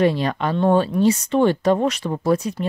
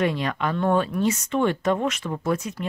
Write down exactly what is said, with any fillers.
Оно не стоит того, чтобы платить мне